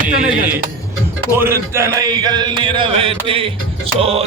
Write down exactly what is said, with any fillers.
பொருத்தனைகள் நிறைவேற்றி